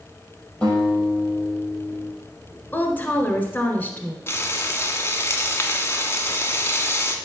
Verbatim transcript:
Old Toller astonished me.